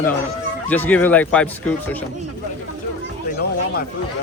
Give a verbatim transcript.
No, no. Just give it like five scoops or something. They don't want my food, bro.